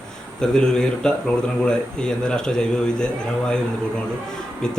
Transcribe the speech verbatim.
ഇത്തരത്തിലൊരു വേറിട്ട പ്രവർത്തനം കൂടെ ഈ അന്താരാഷ്ട്ര ജൈവ വൈവിധ്യ ദിനവുമായി ബന്ധപ്പെട്ടുകൊണ്ട്